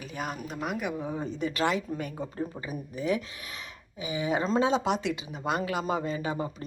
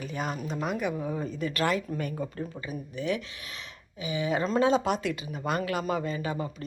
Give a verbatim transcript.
இல்லையா? இந்த மாங்காய் இது ட்ரைட் மேங்கோ அப்படின்னு போட்டிருந்தது. ரொம்ப நாளாக பார்த்துக்கிட்டு இருந்தேன், வாங்கலாமா வேண்டாமா அப்படி